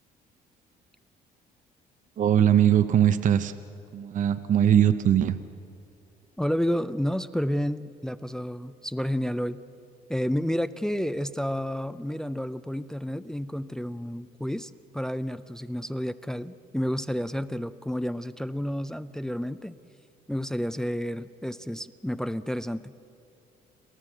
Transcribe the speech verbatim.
Hola amigo, ¿cómo estás? ¿Cómo ha, cómo ha ido tu día? Hola amigo, no, súper bien, la he pasado súper genial hoy. Eh, mi- mira que estaba mirando algo por internet y encontré un quiz para adivinar tu signo zodiacal y me gustaría hacértelo, como ya hemos hecho algunos anteriormente, me gustaría hacer, este es- me parece interesante.